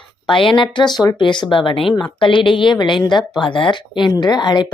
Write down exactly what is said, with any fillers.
பயனற்ற சொல் பேசுபவனை மக்களிடையே விளைந்த பதர் என்று அழைப்ப